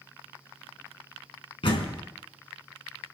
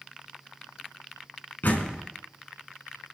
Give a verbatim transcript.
(no speech)